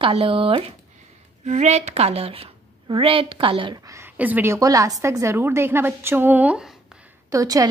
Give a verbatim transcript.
color, red color, red color। इस video को last तक ज़रूर देखना बच्चों। तो चल